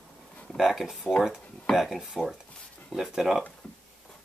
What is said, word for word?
back and forth, back and forth. Lift it up,